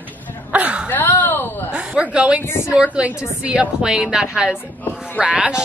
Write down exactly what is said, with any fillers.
No! We're going snorkeling to see a plane that has crashed.